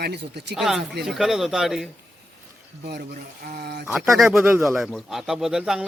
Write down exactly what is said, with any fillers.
पाणीच होतं, चिखल साचलेलं. चिखलच होता आधी. बरं बरं. आता काय बदल झालाय मग? आता बदल चांगला